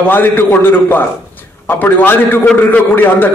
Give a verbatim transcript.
வாதிட்டுக் கொண்டிருப்பார். அப்படி வாதிட்டுக் கொண்டிருக்கக்கூடிய அந்த